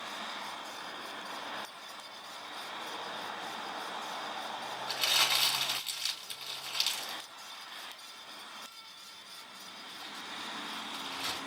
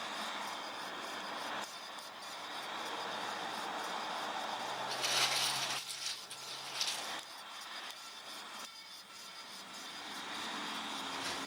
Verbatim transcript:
(no speech)